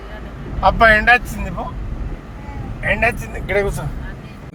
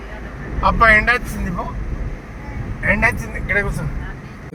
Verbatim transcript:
అబ్బా ఎండ వచ్చింది, ఎండ వచ్చింది, ఇక్కడ కూర్చో.